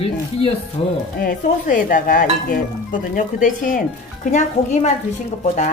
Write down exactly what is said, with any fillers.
튀겼어. 네, 소스에다가 이게 음. 있거든요. 그 대신 그냥 고기만 드신 것보다